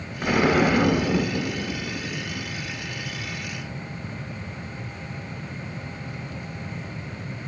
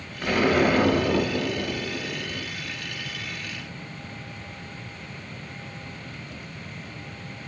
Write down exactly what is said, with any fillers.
(no speech)